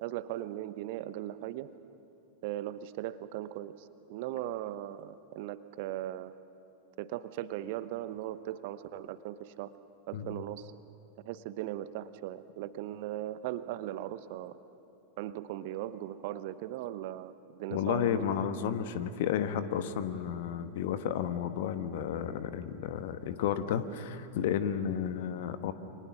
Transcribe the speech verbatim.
نازلك حوالي مليون جنيه أقل حاجة. آه، لو هتشتريها في مكان كويس. إنما إنك آه، تاخد شقة إيجار ده اللي هو بتدفع مثلا ألفين في الشهر، ألفين ونص، تحس الدنيا مرتاحة شوية. لكن آه، هل أهل العروسة عندكم بيوافقوا بحوار زي كده ولا الدنيا والله صعبة عندكم؟ ما أظنش إن في أي حد أصلا بيوافق على موضوع ال- ال- الإيجار ده، لأن